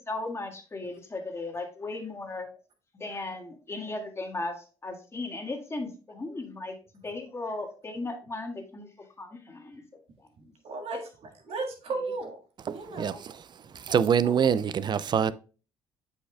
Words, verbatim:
so much creativity, like way more than any other game I've I've seen, and it's insane. Like they will, they learn the chemical compounds of things. Well, that's that's cool. You know? Yep, it's a win-win. You can have fun.